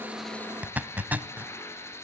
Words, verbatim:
(no speech)